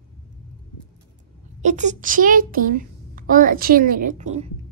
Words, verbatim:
It's a cheer theme. Well, a cheerleader theme.